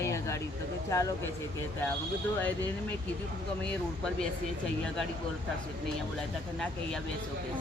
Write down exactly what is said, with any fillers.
અહીંયા ગાડી તો કે ચાલો કહે છે કે ત્યાં કીધું એને મેં કીધું કે અમે રોડ પર બેસીએ છીએ, અહીંયા ગાડી બોલતા છે એટલે અહીંયા બોલાવતા કે ના કે અહીંયા બેસો કે